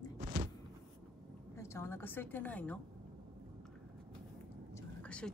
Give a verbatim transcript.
大ちゃんお腹空いてないの？